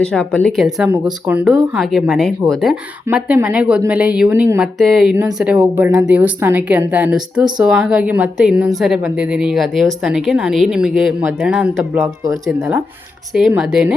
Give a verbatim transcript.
ಶಾಪಲ್ಲಿ ಕೆಲಸ ಮುಗಿಸ್ಕೊಂಡು ಹಾಗೆ ಮನೆಗೆ ಹೋದೆ. ಮತ್ತು ಮನೆಗೆ ಹೋದ್ಮೇಲೆ ಈವ್ನಿಂಗ್ ಮತ್ತೆ ಇನ್ನೊಂದು ಸರಿ ಹೋಗಿ ಬರೋಣ ದೇವಸ್ಥಾನಕ್ಕೆ ಅಂತ ಅನ್ನಿಸ್ತು. ಸೊ ಹಾಗಾಗಿ ಮತ್ತೆ ಇನ್ನೊಂದು ಸರಿ ಬಂದಿದ್ದೀನಿ ಈಗ ದೇವಸ್ಥಾನಕ್ಕೆ. ನಾನು ಏನು ನಿಮಗೆ ಮಧ್ಯಾಹ್ನ ಅಂತ ಬ್ಲಾಗ್ ತೋರಿಸಿದ್ನಲ್ಲ ಸೇಮ್ ಅದೇನೆ.